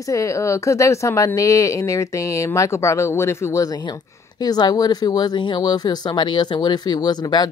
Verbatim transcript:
said, uh, cause they was talking about Ned and everything, and Michael brought up, what if it wasn't him? He was like, what if it wasn't him? What if it was somebody else? And what if it wasn't about